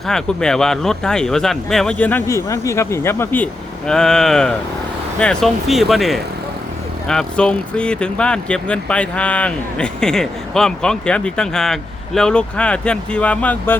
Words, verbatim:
ข้าคุณแม่ว่าลดได้ว่าสั้นแม่มาเยือนทั้งพี่ทั้งพี่ครับพี่ยับมาพี่เออแม่ส่งฟรีป่ะนี่อ่าส่งฟรีถึงบ้านเก็บเงินปลายทางพร้อมของแถมอีกตั้งหากแล้วลูกค้าเที่ยนที่ว่ามาเบิ่ง